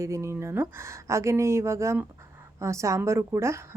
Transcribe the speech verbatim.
ಇದ್ದೀನಿ ನಾನು. ಹಾಗೆಯೇ ಇವಾಗ ಸಾಂಬಾರು ಕೂಡ